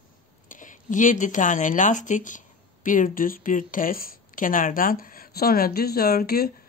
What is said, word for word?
yedi tane lastik, bir düz bir ters kenardan, sonra düz örgü,